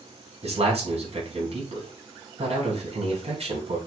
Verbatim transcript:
This last news affected him deeply, not out of any affection for